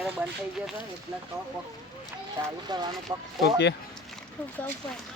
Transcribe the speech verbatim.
બંધ થઈ ગયો તો એટલે કહો ચાલુ કરવાનું પગ ઓકે